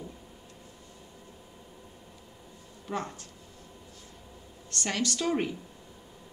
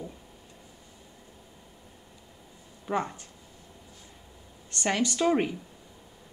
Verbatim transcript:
Right. Same story.